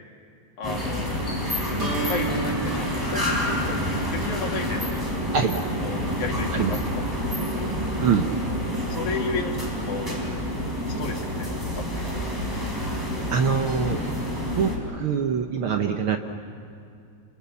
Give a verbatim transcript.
はい。やり取りあります。うん。それゆえのちょっとストレスみたいなのがあった。あの、僕、今アメリカな